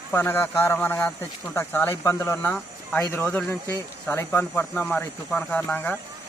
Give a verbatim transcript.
ఉప్పు అనగా కారం అనగా తెచ్చుకుంటా చాలా ఇబ్బందులు ఉన్నా ఐదు రోజుల నుంచి చాలా ఇబ్బంది పడుతున్నాం మరి తుఫాను కారణంగా.